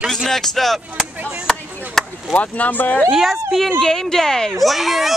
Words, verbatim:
Who's next up? What number? E S P N Game Day. What are you?